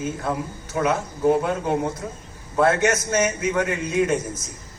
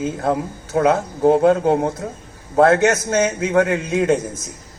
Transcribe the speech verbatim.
हम थोड़ा गोबर गौमूत्र बायोगैस में we were a lead agency